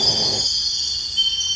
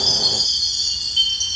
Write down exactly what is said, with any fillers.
(no speech)